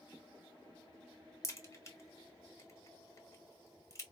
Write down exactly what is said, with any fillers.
(no speech)